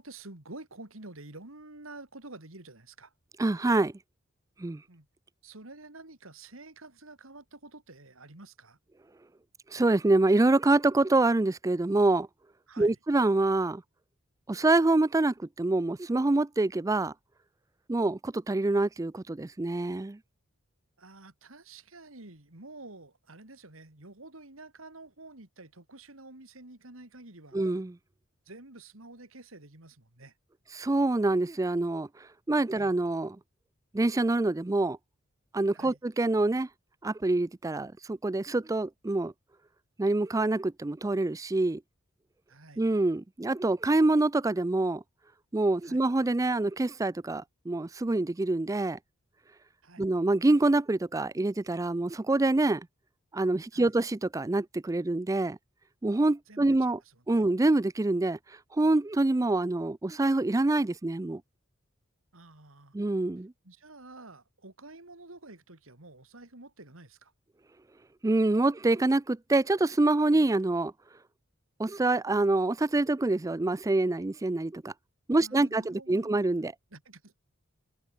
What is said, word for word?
ってすっごい高機能でいろんなことができるじゃないですか。あ、はい。うん。うん。それで何か生活が変わったことってありますか？そうですね、ま、色々変わったことはあるんですけれども、もはい。う一番は、お財布を持たなくっても、もうスマホ持っていけば、もうこと足りるなっていうことですね。ああ、確かにもうあれですよね、よほど田舎の方に行ったり、特殊なお店に行かない限りは、うん。全部スマホで決済できますもんね。そうなんですよ。あの、ま、言ったら、あはい。の、電車乗るのでも、あの、はい。交通系のね、アプリ入れてたら、そこですっともう何も買わなくっても通れるし、はい。うん、あと買い物とかでも、もうスはい。マホでね、あの、決済とかもうすぐにできるんで、はい。あの、ま、銀行のアプリとか入れてたら、もうそこでね、あの、引きはい。落としとかなってくれるんで、もうほん全部できちゃいとにもますもんね。ううん、全部できるんで、ほんとにもう、あの、お財布いらないですね、もう。ああ。うん。じゃあ、お買い物とか行く時はもうお財布持ってかないすか？うん、持っていかなくって、ちょっとスマホに、あの、おさあの、お札入れとくんですよ。ま、せんえんなりにせんえんなりとか。もしああ、なんかあった時にそう。困るんで。なんか